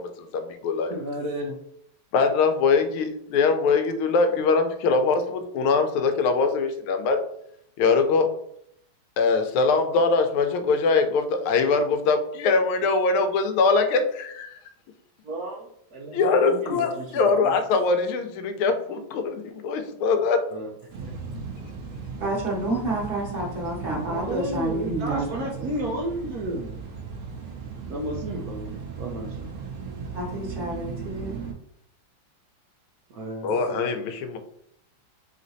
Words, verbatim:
مثلا بیگو لایو. بعد رفت با یکی دیگه با یکی دو لایو میبرم تو کلاب هاوس بود، اونا هم صدا کلاب هاوس رو میشنیدن. بعد یارو گفت سلام داداش بچه کجایی؟ گفت ایوار گفتم یه موینا موینا گفت نالکت. یارو گفت یارو عصبانی شد شروع کرد فون کردی پشت دادن. بچه نه نفر ثبت نام کردن، فقط داشتنی اینجا. نه اصلا از این یاد میده. من بازی میکنم. حتی هیچ شرایطی؟ آره. آه همین بشیم